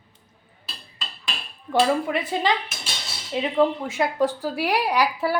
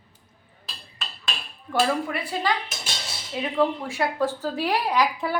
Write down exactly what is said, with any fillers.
গরম পড়েছে না, এরকম পুঁইশাক পোস্ত দিয়ে এক থালা